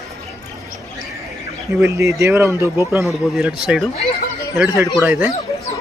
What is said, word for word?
ನೀವು ಇಲ್ಲಿ ದೇವರ ಒಂದು ಗೋಪುರ ನೋಡ್ಬೋದು. ಎರಡು ಸೈಡು ಎರಡು ಸೈಡ್ ಕೂಡ ಇದೆ.